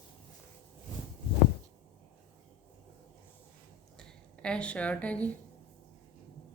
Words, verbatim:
ਇਹ ਸ਼ਰਟ ਹੈ ਜੀ,